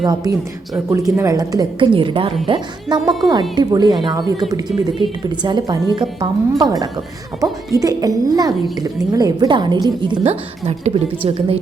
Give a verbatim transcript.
കാപ്പിയും കുളിക്കുന്ന വെള്ളത്തിലൊക്കെ ഞെരിടാറുണ്ട്. നമുക്കും അടിപൊളിയാണ്. ആവിയൊക്കെ പിടിക്കുമ്പോൾ ഇതൊക്കെ ഇട്ട് പിടിച്ചാൽ പനിയൊക്കെ പമ്പ കിടക്കും. അപ്പോൾ ഇത് എല്ലാ വീട്ടിലും നിങ്ങൾ എവിടെ ആണെങ്കിലും ഇരുന്ന് നട്ടുപിടിപ്പിച്ച് വെക്കുന്ന